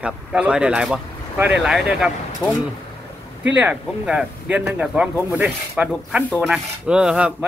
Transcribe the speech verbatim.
ครับซอยได้หลายปะซอยได้หลายด้วยครับผมที่แรกผมกับเดือนหนึ่งกับสองทงหมดเลยปลาดุกพันตัวนะเออครับ